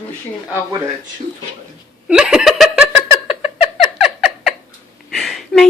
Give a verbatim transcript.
Machine out with a chew toy.